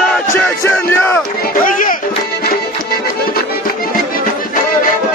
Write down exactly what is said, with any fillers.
Чечения!